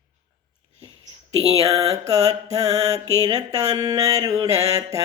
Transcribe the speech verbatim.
ત્યાં કથા કીર્તન રૂડા